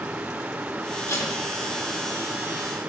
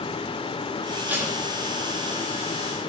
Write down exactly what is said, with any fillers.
(no speech)